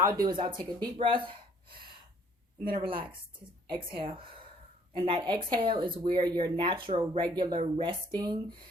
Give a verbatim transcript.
I'll do is I'll take a deep breath and then I relax. Just exhale. And that exhale is where your natural, regular resting